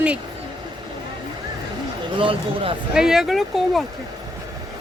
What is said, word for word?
এগুলো অল্প করে আছে, এই এগুলো কম আছে।